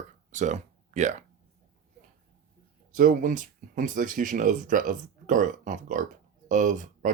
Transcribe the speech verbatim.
So, yeah. So, once once the execution of, of, Gar, not Garp, of Roger